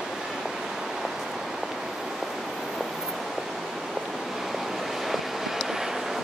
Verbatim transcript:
(no speech)